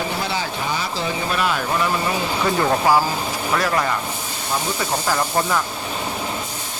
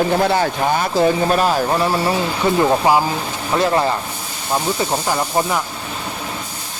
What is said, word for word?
ก็ไม่ได้ช้าเกินก็ไม่ได้เพราะนั้นมันต้องขึ้นอยู่กับความเขาเรียกอะไรอ่ะความรู้สึกของแต่ละคนน่ะ